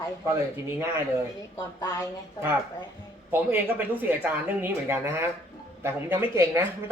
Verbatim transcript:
ก็เลยทีนี้ง่ายเลยก่อนตายไงครับผมเองก็เป็นลูกศิษย์อาจารย์เรื่องนี้เหมือนกันนะฮะแต่ผมยังไม่เก่งนะ